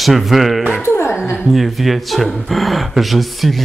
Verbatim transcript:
Czy wy Naturalne. nie wiecie, że Silly